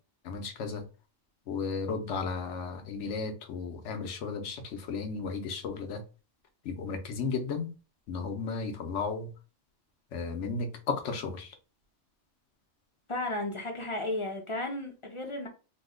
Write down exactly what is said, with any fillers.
ما عملتش كذا، ورد على ايميلات، واعمل الشغل ده بالشكل الفلاني، وعيد الشغل ده. بيبقوا مركزين جدا ان هم يطلعوا آه، منك اكتر شغل. فعلا دي حاجة حقيقية كمان، غير